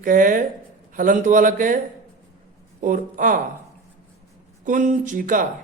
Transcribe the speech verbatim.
कै हलंत वाला कै और आ कुंचिका।